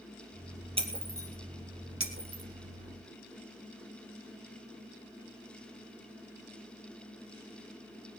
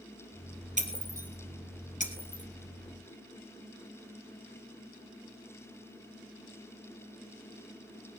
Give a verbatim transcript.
(no speech)